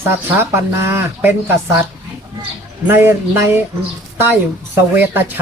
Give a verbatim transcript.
สถาปนาเป็นกษัตริย์ในในใต้สเวตฉัตร